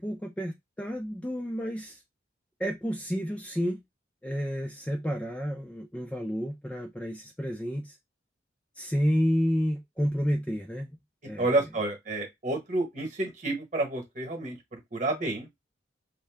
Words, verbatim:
pouco apertado, mas é possível sim, eh, separar um um valor para pra esses presentes sem comprometer, né. Então olha só, Eh é outro incentivo para você realmente procurar bem